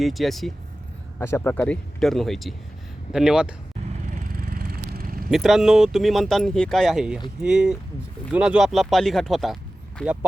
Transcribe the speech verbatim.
यायची अशी अशा प्रकारे टर्न व्हायची. धन्यवाद मित्रांनो. तुम्ही म्हणता हे काय आहे, हे जुना जो आपला पालीघाट होता, या